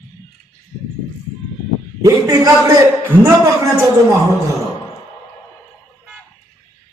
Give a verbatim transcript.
एकमेकाकडे न बघण्याचा जो माहोल झाला,